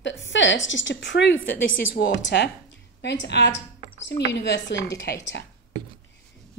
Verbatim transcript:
But first, just to prove that this is water, I'm going to add some universal indicator.